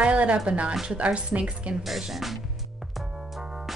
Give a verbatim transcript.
Dial it up a notch with our snakeskin version.